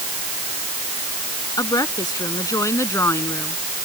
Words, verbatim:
A breakfast room adjoined the drawing room.